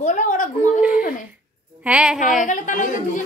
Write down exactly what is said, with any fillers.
বলো ওরা ঘুমাবে ওখানে। হ্যাঁ হ্যাঁ গেলে তাহলে দুজন